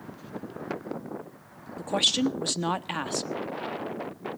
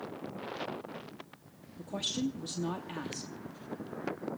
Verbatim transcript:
The question was not asked.